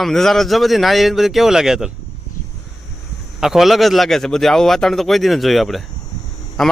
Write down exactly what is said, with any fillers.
નજારા જબરથી નારિયેળ બધું કેવું લાગે તો આખો અલગ જ લાગે છે બધું. આવું વાતાવરણ તો કોઈ દી નથી જોયું આપણે.